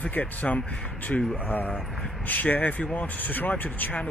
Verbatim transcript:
Don't forget um, to uh, share if you want, subscribe to the channel.